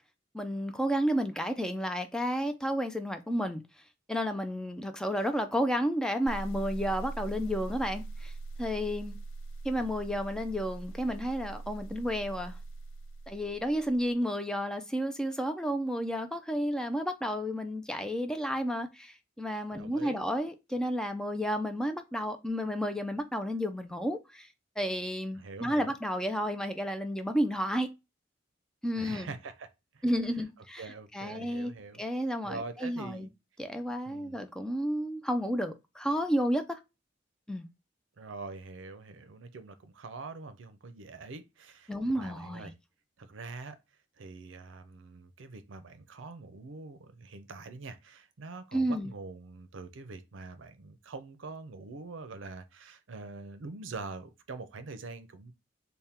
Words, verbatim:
Mình cố gắng để mình cải thiện lại cái thói quen sinh hoạt của mình, cho nên là mình thật sự là rất là cố gắng để mà mười giờ bắt đầu lên giường á bạn. Thì khi mà mười giờ mình lên giường cái mình thấy là, ô, mình tỉnh queo à, tại vì đối với sinh viên mười giờ là siêu siêu sớm luôn, mười giờ có khi là mới bắt đầu mình chạy deadline mà. Nhưng mà mình Đồng muốn thay ý. đổi, cho nên là mười giờ mình mới bắt đầu mười mười mười giờ mình bắt đầu lên giường mình ngủ, thì Hiểu, nói là bắt hiểu. đầu vậy thôi, nhưng mà thiệt ra là lên giường bấm điện thoại. Ừm. Ô kê, ô kê, hiểu, Cái hiểu. cái xong rồi Rồi thế cái thì hồi trễ quá ừm. rồi cũng hông ngủ được, khó vô giấc á. Ừm. Rồi, hiểu, hiểu, nói chung là cũng khó, đúng hông? Chứ hông có dễ. Đúng Nhưng mà bạn ơi, rồi. thật ra á thì, ờm, cái việc mà bạn khó ngủ hiện tại đi nha, nó còn bắt Ừm. nguồn từ cái việc mà bạn không có ngủ, gọi là, ờ, đúng giờ trong một khoảng thời gian cũng